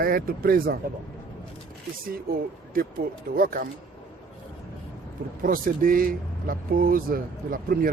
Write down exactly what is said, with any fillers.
être présent ici au dépôt de Ouakam pour procéder à la pose de la première